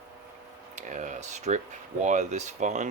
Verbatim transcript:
uh, strip wire this fine.